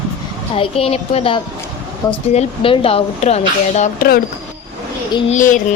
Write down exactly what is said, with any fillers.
അത് കഴിഞ്ഞപ്പോൾ ഇതാ ഹോസ്പിറ്റലിൽ ഡോക്ടർ വന്നിട്ട് ഡോക്ടർ ഇല്ലായിരുന്നു.